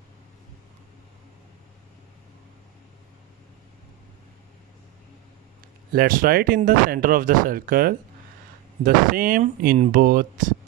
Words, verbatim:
Let's write in the center of the circle the same in both